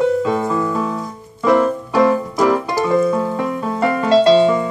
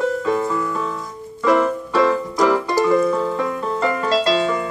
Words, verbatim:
(no speech)